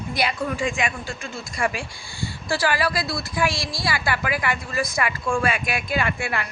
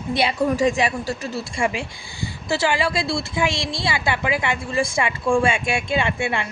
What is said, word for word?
দিয়ে এখন উঠেছে, এখন তো একটু দুধ খাবে। তো চলো ওকে দুধ খাইয়ে নিই আর তারপরে কাজগুলো স্টার্ট করবো একে একে রাতে রান্না